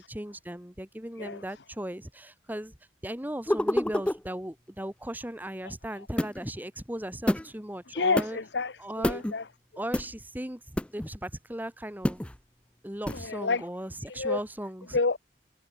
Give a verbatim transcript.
change them. They're giving them that choice. Because I know of some labels that will that will caution Ayasta and tell her that she exposed herself too much, Yes, or exactly, or exactly. or she sings this particular kind of love Yeah, song like or you know, sexual songs. they